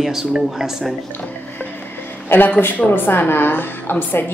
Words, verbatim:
ya Suluhu Hassan. Nakushukuru sana msajili.